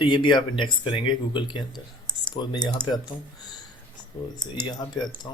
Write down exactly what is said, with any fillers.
तो ये भी आप इंडेक्स करेंगे गूगल के अंदर। सपोज मैं यहाँ पे आता हूँ, सपोज यहाँ पे आता हूँ